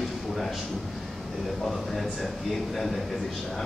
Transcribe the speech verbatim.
forrású adatrendszerként rendelkezésre áll.